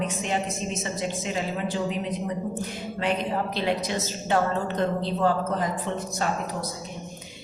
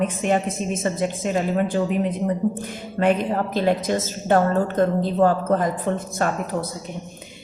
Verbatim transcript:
से या किसी भी सब्जेक्ट से रेलिवेंट जो भी मैं मैं आपके लेक्चर्स डाउनलोड करूँगी वो आपको हेल्पफुल साबित हो सके।